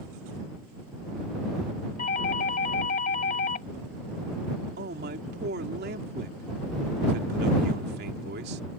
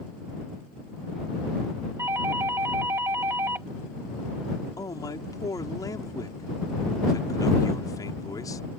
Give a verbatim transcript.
Oh, my poor Lampwick, said Pinocchio in a faint voice.